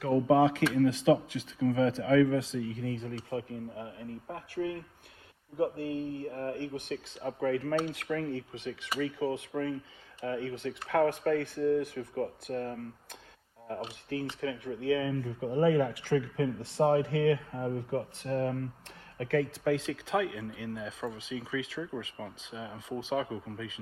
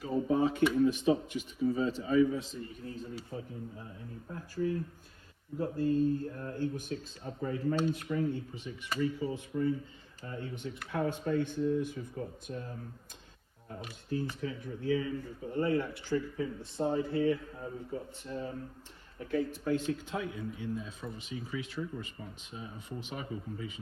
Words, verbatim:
gold bar kit in the stock just to convert it over so you can easily plug in uh, any battery. We've got the uh, Eagle six upgrade mainspring, Eagle six recoil spring, uh, Eagle six power spacers. We've got um, uh, obviously Dean's connector at the end. We've got the Laylax trigger pin at the side here. Uh, we've got um, a Gates Basic Titan in there for obviously increased trigger response uh, and full cycle completion.